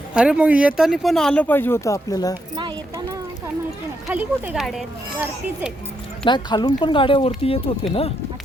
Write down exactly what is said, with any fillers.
अरे मग येताना पण आलं पाहिजे होतं आपल्याला. नाही येताना काय माहिती नाही. खाली कुठे गाड्या आहेत? वरतीच आहेत. नाही खालून पण गाड्या वरती येत होते ना.